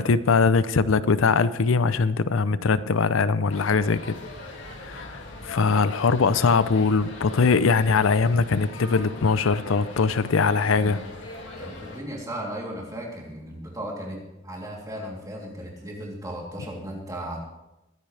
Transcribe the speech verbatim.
تبقى ده تكسب لك بتاع ألف جيم عشان تبقى مترتب على العالم ولا حاجة زي كده. فالحوار بقى صعب والبطيء، يعني على أيامنا كانت ليفل اتناشر تلتاشر دي على حاجة. كانت الدنيا سهلة، أيوة أنا فاكر البطاقة كانت عليها فعلا فعلا كانت ليفل تلتاشر، ده أنت